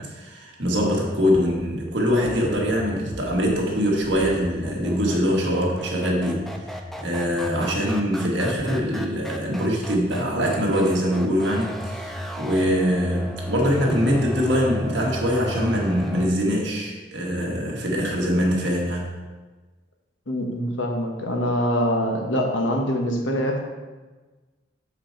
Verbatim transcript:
نظبط الكود وكل واحد يقدر يعمل عمليه تطوير شويه للجزء اللي هو شغال بيه، آه عشان في الاخر البروجكت يبقى على اكمل وجه زي ما بيقولوا يعني. وبرضه احنا بنمد الديدلاين بتاعنا شويه عشان ما نزنقش آه في الاخر زي ما انت فاهم يعني. امم فاهمك. انا لا انا عندي بالنسبه لي